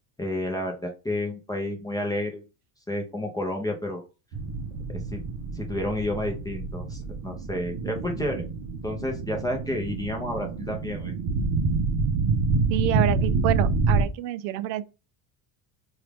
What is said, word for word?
Eh, la verdad es que es un país muy alegre, no sé, es como Colombia, pero eh, si, si tuviera un idioma distinto, no sé, es muy chévere. Entonces, ya sabes que iríamos a Brasil también, ¿oíste? Sí, a Brasil. Bueno, ahora que mencionas Brasil.